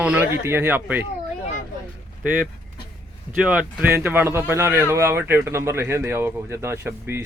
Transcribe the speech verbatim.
ਉਹਨਾਂ ਨਾਲ ਕੀਤੀਆਂ ਸੀ ਆਪੇ ਤੇ ਜੋ ਟ੍ਰੇਨ 'ਚ ਵੜਨ ਤੋਂ ਪਹਿਲਾਂ ਵੇਖ ਲਓ ਆਹ ਟਿਕਟ ਨੰਬਰ ਲਿਖੇ ਹੁੰਦੇ ਆ ਉਹ ਜਿੱਦਾਂ ਛੱਬੀ